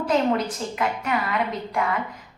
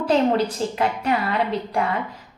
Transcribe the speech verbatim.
மூட்டை முடிச்சு கட்ட ஆரம்பித்தால்